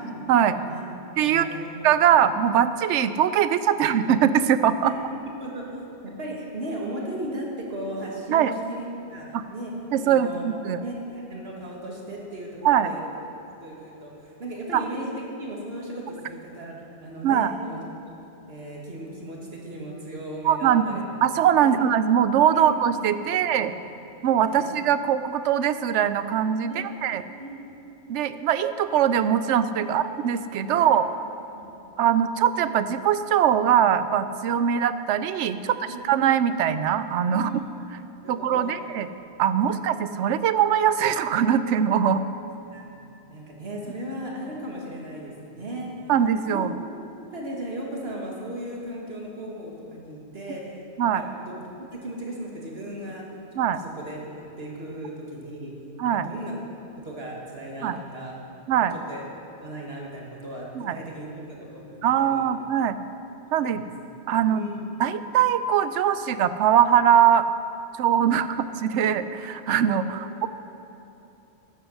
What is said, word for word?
はい。っていう結果が、もうばっちり統計出ちゃってるみたいですよ。やっぱりね、表になってこう発信はい。をしてるあ、ね、はい、そうです、そうです。あのね、チャンネルの顔としてっていうところでやっはい。てることになると、なんかやっぱりイメージ的にもそのお仕事する方、あのね、はい。もうちょっと、えー気、気持ち的にも強めそうなんです。だったりとかあ、そうなんです、そうなんです。もう堂ね、々としてて、もう私が広告塔ですぐらいの感じで、で、まあ、いいところでももちろんそれがあるんですけど、あの、ちょっとやっぱ自己主張がやっぱ強めだったり、ちょっと引かないみたいな、あの、ところで、あ、もしかしてそれで揉めやすいのかなっていうのを、なんかね、それはあるかもしれないですね。なんですよ。ただね、じゃあ、洋子さんはそういう環境の広報とかに行って、なんかはど、どんな気持ちがしますか？自分がちい。ょっとそはい。こでやっていくときに、なんかはい。どんなことが辛いなとはか、い。もうちょっとやっはぱないなみたいなことは、い。はい。具体的にどんなことあったりああ、はい。なので、あの、うん。大体こう上司がパワハラ調な感じで、あの、